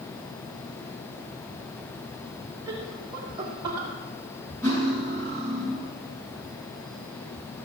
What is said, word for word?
(no speech)